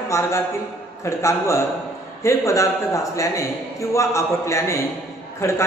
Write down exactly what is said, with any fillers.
मार्गातील खडकांवर हे पदार्थ घासल्याने किंवा आपटल्याने खडका